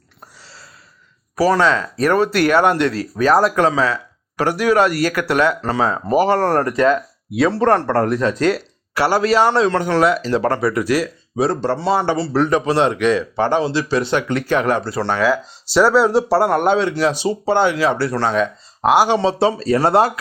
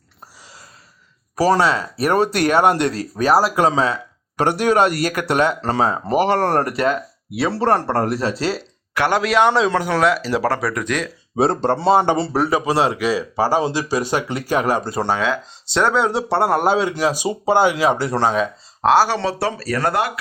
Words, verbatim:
போன இருபத்தி ஏழாம் தேதி வியாழக்கிழமை பிருத்திவிராஜ் இயக்கத்தில் நம்ம மோகன்லால் நடித்த எம்புரான் படம் ரிலீஸ் ஆச்சு. கலவையான விமர்சனங்களில் இந்த படம் பெற்றுச்சு. வெறும் பிரம்மாண்டமும் பில்டப்பும் தான் இருக்குது, படம் வந்து பெருசாக கிளிக் ஆகலை அப்படின்னு சொன்னாங்க. சில பேர் வந்து படம் நல்லாவே இருக்குங்க, சூப்பராக இருக்குங்க அப்படின்னு சொன்னாங்க. ஆக மொத்தம் என்னதான்